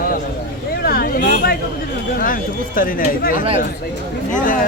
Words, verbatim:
বুঝতে পারি না।